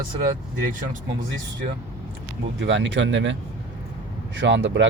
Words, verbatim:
Sıra direksiyonu tutmamızı istiyor. Bu güvenlik önlemi. Şu anda bırak